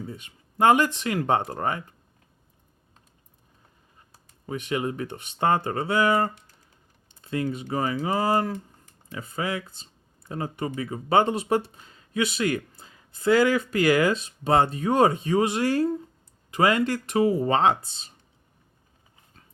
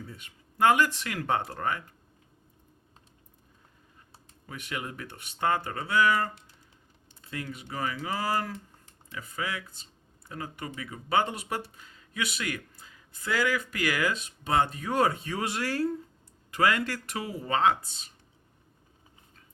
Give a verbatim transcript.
this. Now let's see in battle, right? We see a little bit of stutter there, things going on, effects. They're not too big of battles, but you see, thirty F P S, but you are using twenty-two watts.